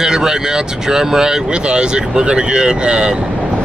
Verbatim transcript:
Headed right now to Drum Right with Isaac. We're gonna get um,